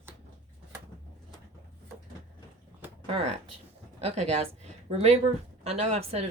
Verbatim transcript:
All right. Okay, guys. Remember, I know I've said it